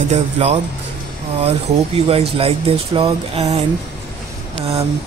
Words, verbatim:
the vlog, or hope you guys like this vlog, and um,